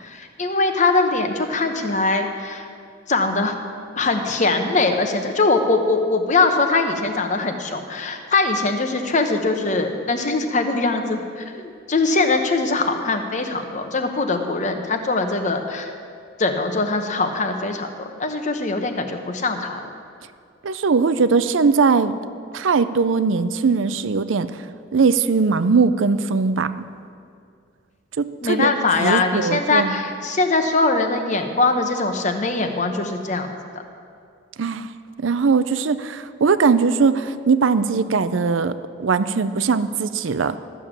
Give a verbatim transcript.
因为他的脸就看起来长得很甜美了。现在就我我我我不要说他以前长得很凶，他以前就是确实就是跟现在这个样子，就是现在确实是好看非常多，这个不得不认，他做了这个整容之后他是好看的非常多，但是就是有点感觉不像他。但是我会觉得现在太多年轻人是有点类似于盲目跟风吧。就没办法呀，你现在现在所有人的眼光的这种审美眼光就是这样子的。唉，然后就是我会感觉说，你把你自己改的完全不像自己了。